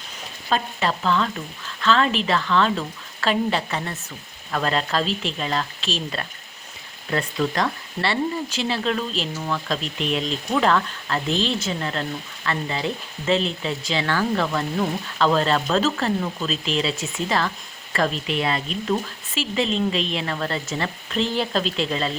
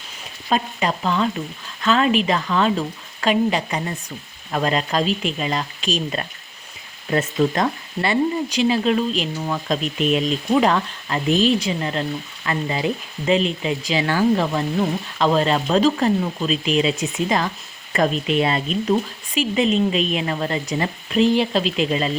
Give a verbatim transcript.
ಪಟ್ಟ ಪಾಡು, ಹಾಡಿದ ಹಾಡು, ಕಂಡ ಕನಸು ಅವರ ಕವಿತೆಗಳ ಕೇಂದ್ರ. ಪ್ರಸ್ತುತ ನನ್ನ ಜನಗಳು ಎನ್ನುವ ಕವಿತೆಯಲ್ಲಿ ಕೂಡ ಅದೇ ಜನರನ್ನು, ಅಂದರೆ ದಲಿತ ಜನಾಂಗವನ್ನು, ಅವರ ಬದುಕನ್ನು ಕುರಿತೇ ರಚಿಸಿದ ಕವಿತೆಯಾಗಿದ್ದು ಸಿದ್ಧಲಿಂಗಯ್ಯನವರ ಜನಪ್ರಿಯ ಕವಿತೆಗಳಲ್ಲಿ